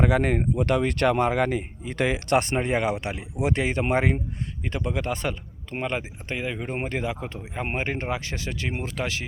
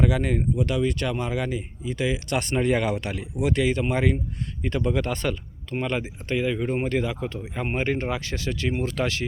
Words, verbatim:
मार्गाने गोदावरीच्या मार्गाने इथं चासनळी या गावात आले व ते इथं मरीन इथं बघत असेल तुम्हाला आता या व्हिडिओमध्ये दाखवतो. या मरीन राक्षसाची मूर्त अशी